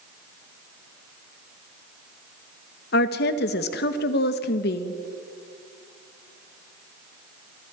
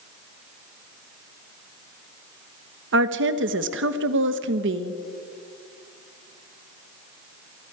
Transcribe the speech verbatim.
Our tent is as comfortable as can be.